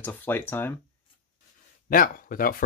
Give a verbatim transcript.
It's a flight time. Now, without further